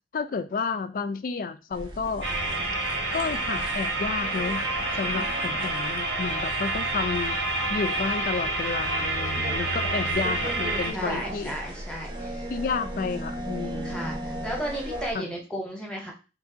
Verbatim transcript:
ถ้าเกิดว่าบางที่อ่ะเขาก็ก็หาแอบยากเนอะสำหรับของผมนะเหมือนแบบเขาต้องทำอยู่บ้านตลอดเวลาอะไรอย่างเงี้ยมันก็แอบยากอะมันเป็นอะใช่ไรที่ใช่ใช่ที่ยากไปค่ะอืมค่ะแล้วตอนนี้พี่แต่อยู่ในกรุงใช่ไหมคะ